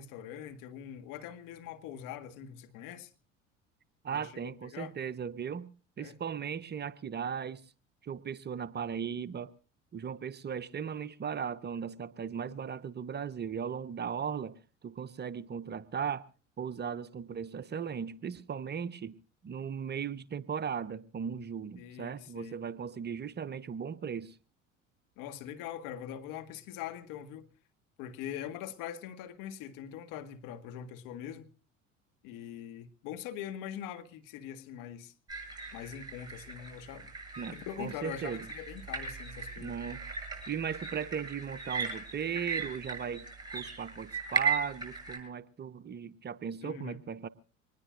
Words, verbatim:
restaurante, algum, ou até mesmo uma pousada assim que você conhece? Já Ah, chegou tem, a com pegar? certeza, viu? É? Principalmente em Aquiraz, João Pessoa na Paraíba. O João Pessoa é extremamente barato, é uma das capitais mais baratas do Brasil. E ao longo da orla, tu consegue contratar pousadas com preço excelente, principalmente no meio de temporada, como julho, Sei, certo? Você sei. vai conseguir justamente um bom preço. Nossa, legal, cara. Vou dar, vou dar uma pesquisada então, viu? Porque é uma das praias que eu tenho vontade de conhecer. Tenho muita vontade de ir para João Pessoa mesmo. E bom saber, eu não imaginava que, que seria assim mais, mais em conta, assim, né? Eu achava, Não, muito pelo com contrário, eu achava que certeza. seria bem caro, assim, essas coisas. Não. E mas tu pretende montar um roteiro, ou já vai com os pacotes pagos? Como é que tu e já pensou como é que Uhum. vai fazer?